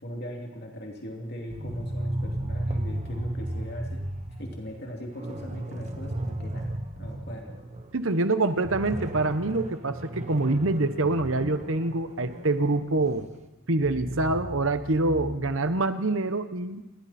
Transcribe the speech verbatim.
uno ya viene con la tradición de cómo son los personajes, de qué es lo que se hace, y que metan así forzosamente las cosas, como que nada, no cuadra. Sí, te entiendo completamente. Para mí lo que pasa es que como Disney decía, bueno, ya yo tengo a este grupo fidelizado, ahora quiero ganar más dinero y